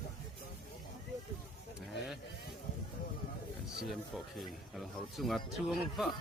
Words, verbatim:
哎，C M 四 K， 然后中啊中法